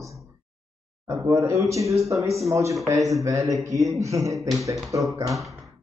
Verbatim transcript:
Agora, eu utilizo também esse mousepad velho aqui, tem que trocar.